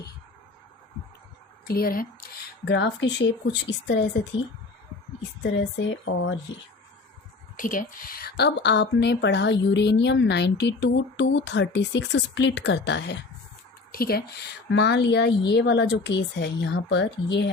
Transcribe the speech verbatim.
Clear है। Graph की shape कुछ इस तरह से थी, इस तरह से, और ये, ठीक है। अब आपने पढ़ा uranium ninety two to thirty six split करता है, ठीक है। मान लिया ये वाला जो केस है यहाँ पर, ये है